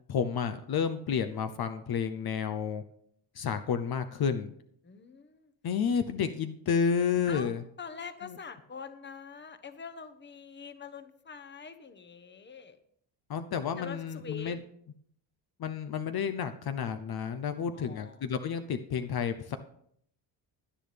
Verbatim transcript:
ผมอะเริ่มเปลี่ยนมาฟังเพลงแนวสากลมากขึ้นอืมเอ๊เป็นเด็กอินเตอร์อ้าวตอนแรกก็สากลนะ Avril Lavigne Maroon ไฟว์อย่างงี้อ้าวแต่ว่ามัน Taylor มันไม่ Swift มันมันไม่ได้หนักขนาดนั้นถ้าพูดถึงอะอ๋อคือเราก็ยังติดเพลงไทยสัก